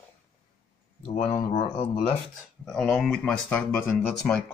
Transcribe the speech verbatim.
the one on the, on the left, along with my start button. That's my